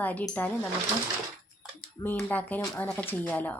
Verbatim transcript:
അരി ഇട്ടാൽ നമുക്ക് മീൻ ഉണ്ടാക്കാനും അങ്ങനെയൊക്കെ ചെയ്യാമല്ലോ.